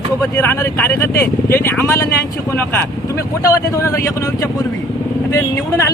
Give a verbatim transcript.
सोबत जे राहणारे कार्यकर्ते यांनी आम्हाला ज्ञान शिकवू नका. तुम्ही कुठं होते दोन हजार एकोणावीसच्या पूर्वी ते निवडून आले